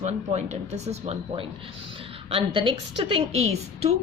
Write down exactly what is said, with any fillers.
one point and this is one point. And the next thing is two